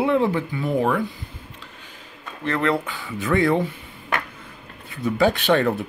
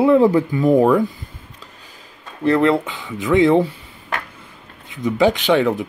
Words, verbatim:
a little bit more, we will drill through the back side of the